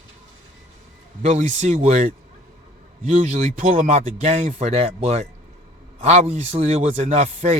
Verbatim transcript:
Billy C would usually pull him out the game for that, but obviously there was enough faith